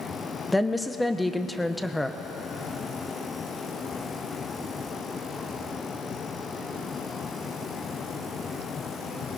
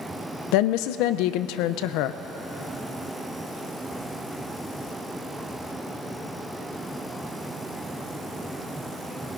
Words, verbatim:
Then Missus Van Degen turned to her.